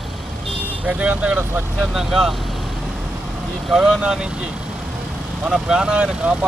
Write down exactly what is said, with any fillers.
ప్రజలంతా కూడా స్వచ్ఛందంగా ఈ కరోనా నుంచి మన ప్రాణాలను కాపాడు